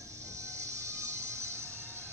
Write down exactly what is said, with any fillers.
(no speech)